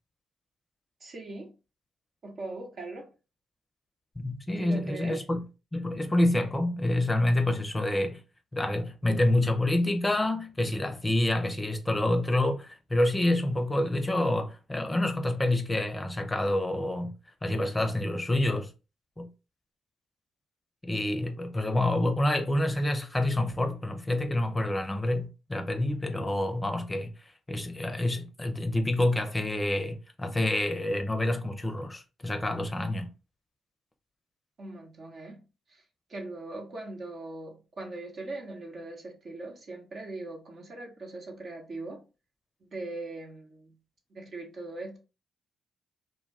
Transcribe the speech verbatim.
Sí, pues puedo buscarlo. Sí, Si es, lo es, es, quieres. po- es policíaco. Es realmente pues eso de, a ver, meten mucha política, que si la C I A, que si esto, lo otro, pero sí es un poco, de hecho, eh, hay unas cuantas pelis que han sacado así basadas en libros suyos. Y pues bueno, una, una de ellas es Harrison Ford, bueno, fíjate que no me acuerdo el nombre de la peli, pero vamos que es, es el típico que hace, hace novelas como churros, te saca dos al año. Un montón, ¿eh? Que luego cuando, cuando yo estoy leyendo un libro de ese estilo, siempre digo, ¿cómo será el proceso creativo de, mm, de escribir todo esto?